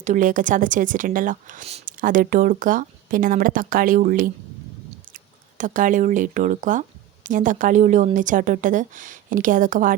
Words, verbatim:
വെളുത്തുള്ളിയൊക്കെ ചതച്ച് വെച്ചിട്ടുണ്ടല്ലോ അതിട്ട് കൊടുക്കുക. പിന്നെ നമ്മുടെ തക്കാളി ഉള്ളി തക്കാളി ഉള്ളി ഇട്ട് കൊടുക്കുക. ഞാൻ തക്കാളി ഉള്ളി ഒന്നിച്ചാട്ടോ ഇട്ടത്. എനിക്ക് അതൊക്കെ വാ